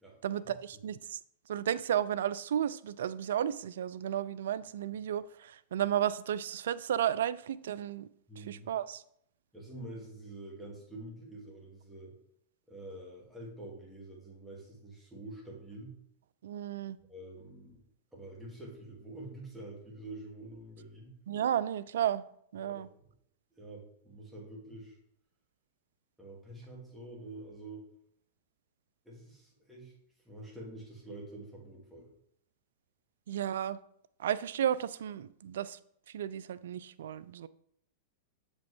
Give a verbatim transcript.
Ja. Damit da echt nichts. So, du denkst ja auch, wenn alles zu ist, bist, also bist ja auch nicht sicher. So genau wie du meinst in dem Video. Wenn da mal was durch das Fenster re- reinfliegt, dann viel Hm. Spaß. Das sind meistens diese ganz dünnen Gläser oder diese äh, Altbaugläser, die sind meistens nicht so stabil. Hm. Ähm, aber da gibt es ja viele, wo gibt es ja halt viele solche Wohnungen in Berlin. Ja, nee, klar. Ja. Aber ja, man muss halt wirklich, wenn man Pech hat, so, ne? Also es ist echt verständlich, dass Leute ein Verbot wollen. Ja. Aber ich verstehe auch, dass, m- dass viele dies halt nicht wollen. So.